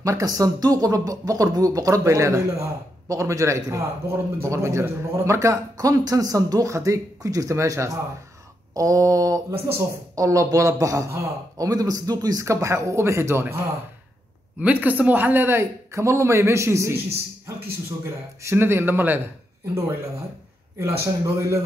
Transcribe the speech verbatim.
marka sanduuq walba boqor boqorad bay leedahay boqor ma jira itiri boqor ma jira marka konton sanduuq haday ku jirto meeshaas oo lasna soo oo la booda baxo oo mid walba sanduuqiisa ka baxay oo u bixi doonay mid kasta ma waxaan leedahay kama lumay meeshiisi halkiisu soo galaa shinnada indha ma leedahay indho way leedahay ilaa shan indhood ay leedahay